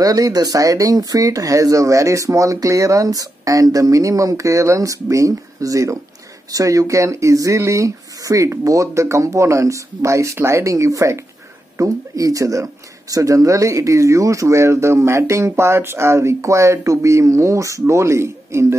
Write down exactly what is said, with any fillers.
Really, the siding feet has a very small clearance and the minimum clearance being zero. So you can easily fit both the components by sliding effect to each other. So generally it is used where the matting parts are required to be moved slowly in the